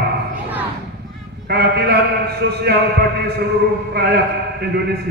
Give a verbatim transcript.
keadilan sosial bagi seluruh rakyat Indonesia.